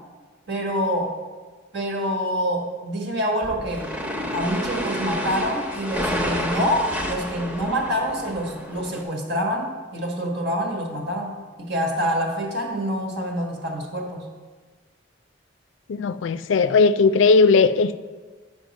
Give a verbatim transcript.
Pero, pero dice mi abuelo que a muchos los mataron y los que no, los que no mataron se los, los secuestraban y los torturaban y los mataron. Y que hasta la fecha no saben dónde están los cuerpos. No puede ser. Oye, qué increíble. Es-